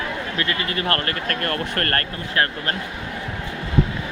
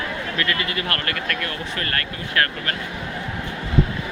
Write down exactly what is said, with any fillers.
ভিডিওটি যদি ভালো লেগে থাকে অবশ্যই লাইক এবং শেয়ার করবেন।